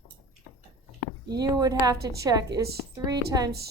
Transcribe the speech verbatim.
you would have to check, is three times